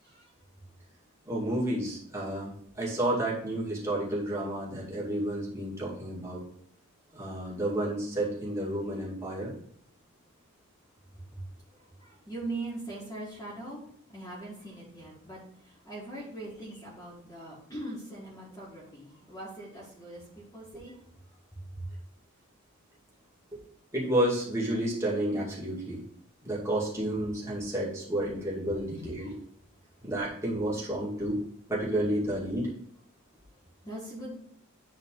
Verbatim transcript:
Oh, movies. Uh, I saw that new historical drama that everyone's been talking about. Uh, the one set in the Roman Empire. You mean Caesar's Shadow? I haven't seen it yet, but I've heard great things about the cinematography. Was it as good as people say? It was visually stunning, absolutely. The costumes and sets were incredible detailed. The acting was strong too, particularly the lead. That's good.